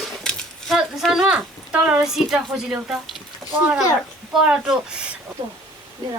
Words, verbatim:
सानो तल सिटा खोजिल्याउ त पराठो तो मेरो